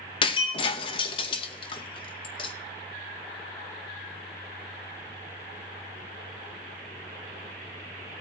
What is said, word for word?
(no speech)